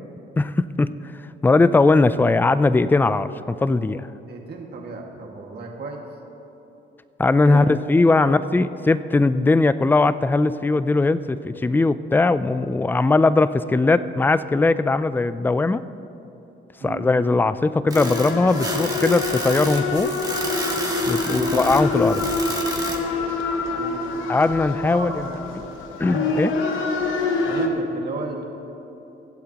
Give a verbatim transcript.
المرة دي طولنا شوية، قعدنا دقيقتين على العرش، كان فاضل دقيقة. دقيقتين؟ طب يا طب والله كويس. قعدنا نهلس فيه، وانا عن نفسي سبت الدنيا كلها وقعدت اهلس فيه واديله هيلث في اتش بي وبتاع، وم- وعمال اضرب في سكيلات معاه، سكيلايه كده عامله زي الدوامه، زي زي العاصفه كده، بضربها بتروح كده تطيرهم فوق وت- وتوقعهم في الارض. قعدنا نحاول. ايه؟ فهمتك اللي هو